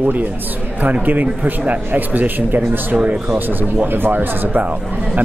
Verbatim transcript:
audience, kind of giving, pushing that exposition, getting the story across as in what the virus is about. And